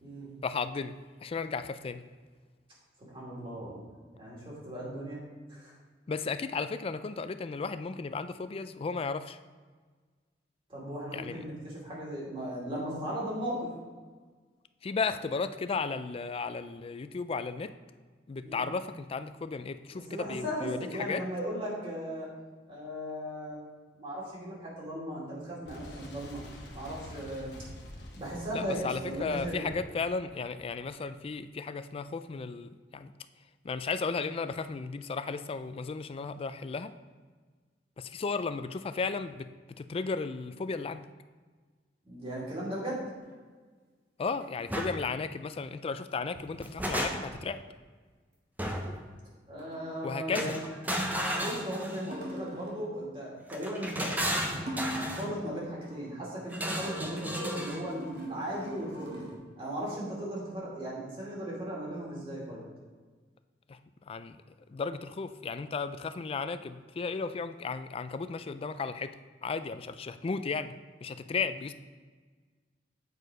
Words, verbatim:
راح عضني عشان ارجع اخاف تاني. سبحان الله، يعني شفت بقى الدنيا. بس اكيد على فكره انا كنت قريت ان الواحد ممكن يبقى عنده فوبياز وهو ما يعرفش. طب واحنا ممكن يعني نكتشف حاجة زي ما لما تتعرض للموقف؟ في بقى اختبارات كده على ال على اليوتيوب وعلى النت بتعرفك انت عندك فوبيا من ايه، بتشوف بس كده بي- بحسها بيوريك فيك، يعني لما حاجات. يقول لك آه آه ما اعرفش يجيبك حته ضلمه، انت بتخاف من الاماكن الضلمه، ما اعرفش آه بحسها لا بس على دايركشن فكره في داخلي. حاجات فعلا، يعني يعني مثلا في في حاجه اسمها خوف من ال يعني، ما انا مش عايز اقولها لان انا بخاف من دي بصراحه لسه، وما اظنش ان انا هقدر احلها. بس في صور لما بتشوفها فعلا بت- بتتريجر الفوبيا اللي عندك. يعني الكلام ده بجد؟ اه يعني فوبيا من العناكب مثلا، انت لو شفت عناكب وانت بتخاف من العناكب هتترعب. وهكذا. آه بص، هو انا زي ما قلت لك برضو، انت تقريبا انت بتخلط ما بين حاجتين، حاسك ان انت بتخلط ما بين الشعور اللي هو العادي والفوبيا. انا ما اعرفش انت تقدر تفرق، يعني الانسان يقدر يفرق ما بينهم ازاي طيب؟ عن درجة الخوف، يعني انت بتخاف من العناكب فيها ايه؟ لو في عنك- عن- عنكبوت ماشي قدامك على الحيطة عادي يعني، مش مش هتموت يعني، مش هتترعب.